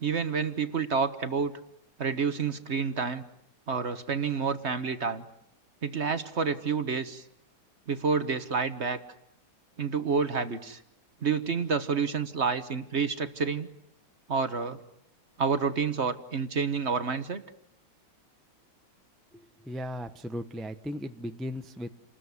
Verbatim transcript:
Even when people talk about reducing screen time or spending more family time, it lasts for a few days before they slide back into old habits. Do you think the solutions lies in restructuring or uh, our routines or in changing our mindset? Yeah, absolutely. I think it begins with